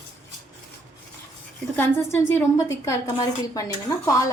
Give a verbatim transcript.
இது கன்சிஸ்டன்சி ரொம்ப திக்காக இருக்க மாதிரி ஃபீல் பண்ணிங்கன்னா பால்